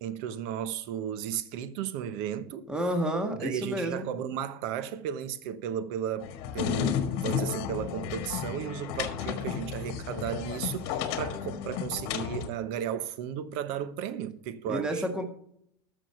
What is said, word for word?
entre os nossos inscritos no evento. Aham, Daí a isso gente já mesmo. cobra uma taxa pela, inscri- pela, pela, pelo, vamos dizer assim, pela competição e usa o próprio dinheiro que a gente arrecadar nisso para conseguir ah, angariar o fundo para dar o prêmio. O que que tu E acha? nessa, com-